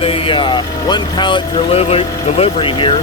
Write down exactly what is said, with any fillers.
A uh, one pallet delivery delivery here.